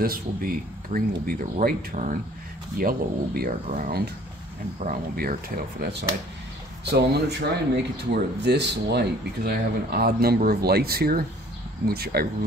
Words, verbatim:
This will be, green will be the right turn, yellow will be our ground, and brown will be our tail for that side. So I'm going to try and make it to where this light, because I have an odd number of lights here, which I